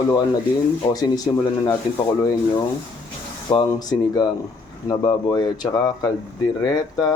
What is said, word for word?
Pakuluan na din o sinisimulan na natin pakuluin yung pang sinigang na baboy at saka kaldereta